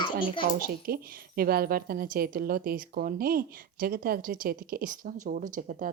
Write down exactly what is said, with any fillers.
అని కౌశిక్కి రివాల్వర్ తన చేతుల్లో తీసుకొని జగదాత్రి చేతికి ఇస్తూ, చూడు జగదాత్రి